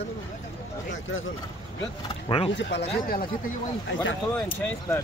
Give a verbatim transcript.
Bueno. A las siete llevo ahí. Ahí está todo en seis.